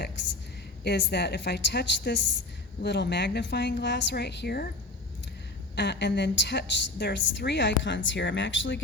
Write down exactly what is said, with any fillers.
is that if I touch this little magnifying glass right here, uh, and then touch, there's three icons here. I'm actually